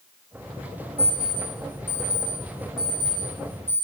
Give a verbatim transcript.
(no speech)